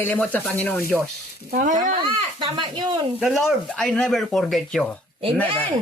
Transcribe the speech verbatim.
Limot sa Panginoon Diyos. Tama, tama, tama yun. The Lord, I never forget you. Amen. Never.